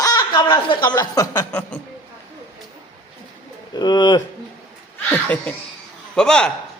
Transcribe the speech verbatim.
কামড় আসবে কামড় আসবে বাবা